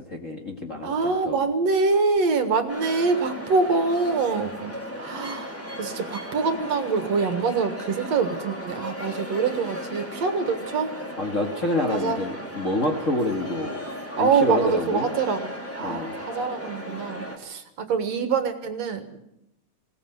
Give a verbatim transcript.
되게 인기 아 많았었죠. 맞네. 맞네. 박보검. 나 진짜 박보검 나온 걸 거의 안 봐서 그 생각을 못 했는데 아 맞아. 노래도 같이 피아노도 쳐. 아 나도 최근에 맞아. 알았는데 뭐 음악 프로그램도 어 엠씨를 맞아. 너 그거 하더라고. 하더라고. 아 어. 다 잘하는구나. 아 그럼 이번에는